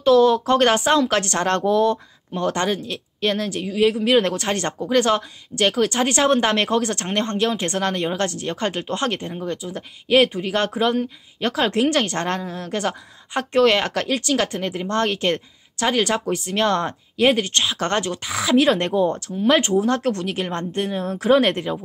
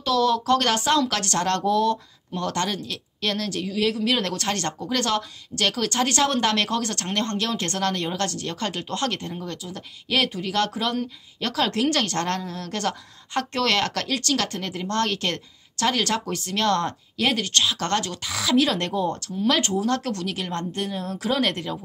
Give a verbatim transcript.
또 거기다가 싸움까지 잘하고 뭐 다른 얘는 이제 유해군 밀어내고 자리 잡고 그래서 이제 그 자리 잡은 다음에 거기서 장내 환경을 개선하는 여러 가지 이제 역할들도 하게 되는 거겠죠. 얘 둘이가 그런 역할을 굉장히 잘하는 그래서 학교에 아까 일진 같은 애들이 막 이렇게 자리를 잡고 있으면 얘들이 쫙 가가지고 다 밀어내고 정말 좋은 학교 분위기를 만드는 그런 애들이라고